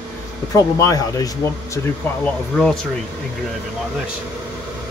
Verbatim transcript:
The problem I had is want to do quite a lot of rotary engraving like this.